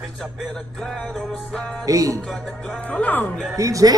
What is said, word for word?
Hey. Hold on. He